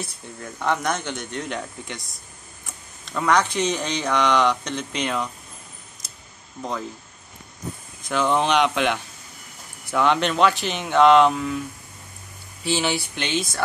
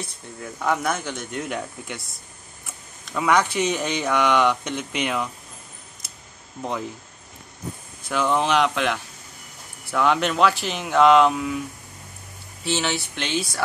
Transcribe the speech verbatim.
Well, I'm not gonna do that because I'm actually a uh, Filipino boy. So, oo nga pala. So, I've been watching um, Pinoy's Place.